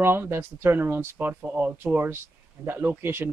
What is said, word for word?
around, that's the turnaround spot for all tours, and that location